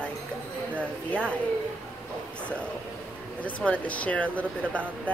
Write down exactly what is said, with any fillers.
like the V I. So I just wanted to share a little bit about that.